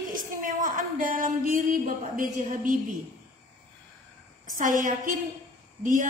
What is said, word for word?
Keistimewaan dalam diri Bapak B J Habibie. Saya yakin dia